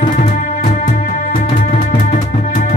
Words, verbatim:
(no speech)